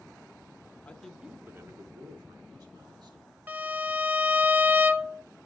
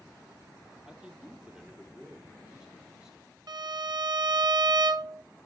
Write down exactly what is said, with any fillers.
I think you put it in the war.